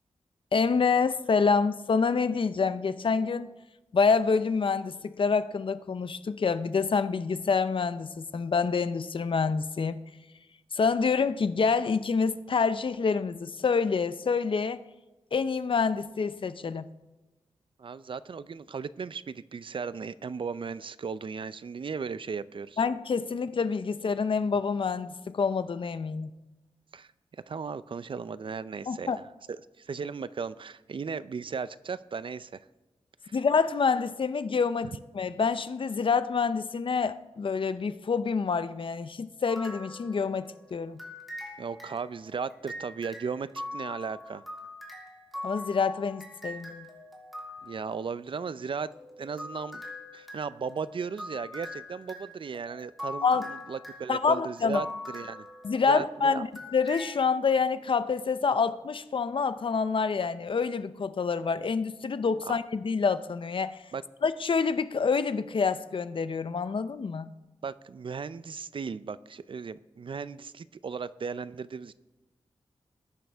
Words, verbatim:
Emre selam. Sana ne diyeceğim? Geçen gün baya bölüm mühendislikler hakkında konuştuk ya. Bir de sen bilgisayar mühendisisin. Ben de endüstri mühendisiyim. Sana diyorum ki gel ikimiz tercihlerimizi söyleye söyleye en iyi mühendisliği seçelim. Abi zaten o gün kabul etmemiş miydik bilgisayarın en baba mühendislik olduğunu yani şimdi niye böyle bir şey yapıyoruz? Ben kesinlikle bilgisayarın en baba mühendislik olmadığını eminim. Ya tamam abi konuşalım hadi her neyse ya. Se- seçelim bakalım. E, yine bilgisayar çıkacak da neyse. Ziraat mühendisliği mi, geomatik mi? Ben şimdi ziraat mühendisliğine böyle bir fobim var gibi yani hiç sevmediğim için geomatik diyorum. Yok abi ziraattır tabii ya geometrik ne alaka? Ama ziraatı ben hiç sevmiyorum. Ya olabilir ama ziraat en azından ya baba diyoruz ya gerçekten babadır yani. Hani Al, tarımla çok alakalıdır tamam canım. ziraattir yani. Ziraat Ziraat ya. mühendisleri şu anda yani K P S S altmış puanla atananlar yani. Öyle bir kotaları var. Endüstri doksan yedi ile atanıyor. Yani Bak sana şöyle bir öyle bir kıyas gönderiyorum anladın mı? bak mühendis değil bak şey- öyle diyeyim, mühendislik olarak değerlendirdiğimiz